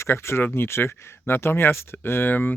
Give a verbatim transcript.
przyrodniczych. Natomiast ym,